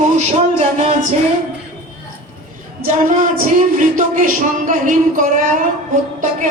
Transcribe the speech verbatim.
কৌশল জানা আছে, জানা আছে মৃতকে সংজ্ঞাহীন করা, হত্যাকে